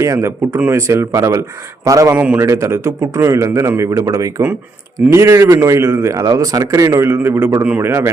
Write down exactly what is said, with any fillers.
அந்த புற்றுநோய் செல் பரவல் பரவாமல் முன்னாடியே தடுத்து புற்றுநோயிலிருந்து நம்ம விடுபட வைக்கும். நீரிழிவு நோயிலிருந்து, அதாவது சர்க்கரை நோயிலிருந்து விடுபடணும் அப்படின்னா